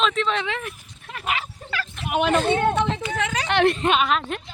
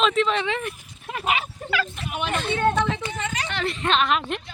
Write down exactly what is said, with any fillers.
होती बघ रे. आवा नको तुझ्या रे.